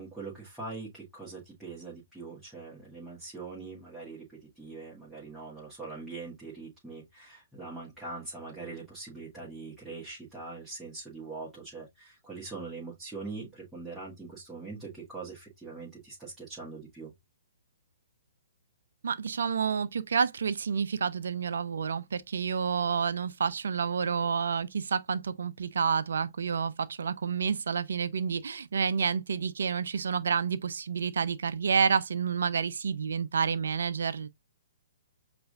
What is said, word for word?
In quello che fai che cosa ti pesa di più? Cioè, le mansioni magari ripetitive, magari no, non lo so, l'ambiente, i ritmi, la mancanza, magari le possibilità di crescita, il senso di vuoto, cioè quali sono le emozioni preponderanti in questo momento e che cosa effettivamente ti sta schiacciando di più? Ma diciamo più che altro il significato del mio lavoro, perché io non faccio un lavoro eh, chissà quanto complicato, ecco, io faccio la commessa alla fine, quindi non è niente di che, non ci sono grandi possibilità di carriera, se non magari sì diventare manager